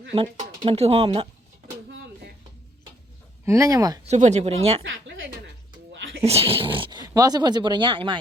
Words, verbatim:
มันมันคือหอมเนาะคือหอมแท้นั่นยังวะสุพรรณสิบุรีเนี่ยสักเลยนั่นน่ะว่าสุพรรณสิบุรีเนี่ยใหม่